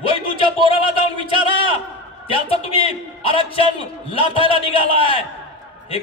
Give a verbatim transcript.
वैदूच्या पोराला जाऊन विचारा, त्याचं तुम्ही आरक्षण लाटायला निघालाय.